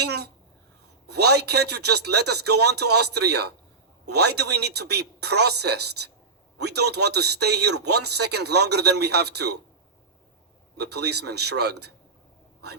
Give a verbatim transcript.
Why can't you just let us go on to Austria? Why do we need to be processed? We don't want to stay here one second longer than we have to. The policeman shrugged. I